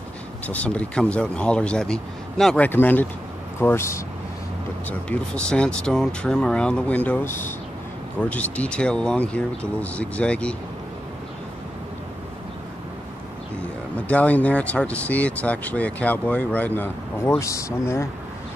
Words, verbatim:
until somebody comes out and hollers at me. Not recommended, of course, but uh, beautiful sandstone trim around the windows. Gorgeous detail along here with the little zigzaggy. The uh, medallion there, it's hard to see. It's actually a cowboy riding a, a horse on there.